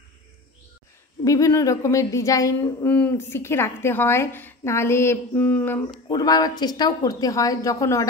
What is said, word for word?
বিভিন্ন রকমের ডিজাইন শিখে রাখতে হয়, নাহলে করবার চেষ্টাও করতে হয়। যখন অর্ডার